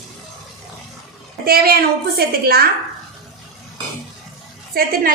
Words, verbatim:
தேவையான உப்பு சேர்த்துக்கலாம். சேர்த்து